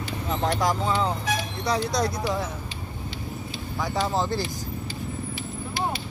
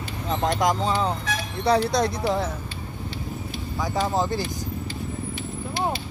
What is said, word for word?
Ah, pakita mo nga oh. Dito, dito, dito. Pakita mo, bilis.